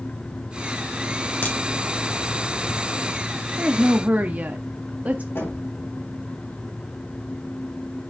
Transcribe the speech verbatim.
There's no hurry yet. Let's go.